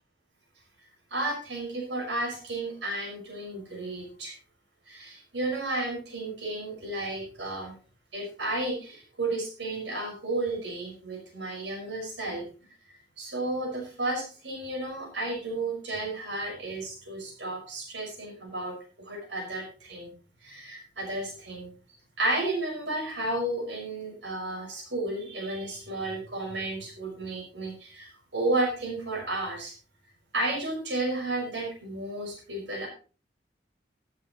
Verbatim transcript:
Ah, thank you for asking. I'm doing great. You know, I'm thinking like uh, if I could spend a whole day with my younger self. So, the first thing you know I do tell her is to stop stressing about what other think others think. I remember how in uh, school even small comments would make me overthink for hours. I do tell her that most people